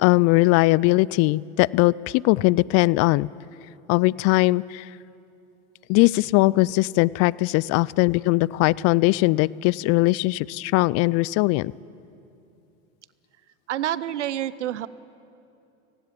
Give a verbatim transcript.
um, reliability that both people can depend on. Over time, these small, consistent practices often become the quiet foundation that keeps relationships strong and resilient. Another layer to